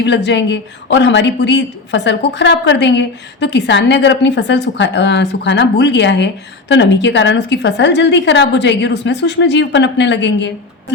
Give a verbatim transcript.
लग जाएंगे और हमारी पूरी फसल को खराब कर देंगे। तो किसान ने अगर अपनी फसल सुखा आ, सुखाना भूल गया है तो नमी के कारण उसकी फसल जल्दी खराब हो जाएगी और उसमें सूक्ष्म जीव पनपने लगेंगे।